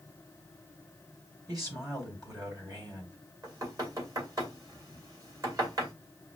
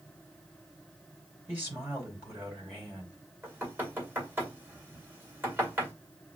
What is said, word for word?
He smiled and put out her hand.